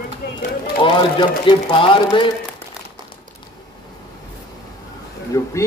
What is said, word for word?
और जबकि पार में जो